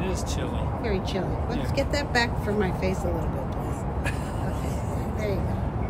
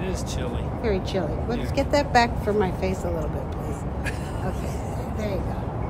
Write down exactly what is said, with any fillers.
It is chilly. Very chilly. Let's Here. get that back from my face a little bit, please. Okay, there you go.